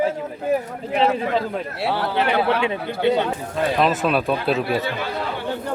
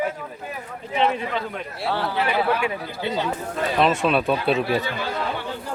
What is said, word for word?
ત્રણસો ને તોતેર રૂપિયા છે.